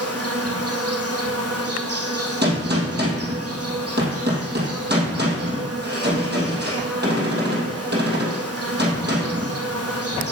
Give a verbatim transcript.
(no speech)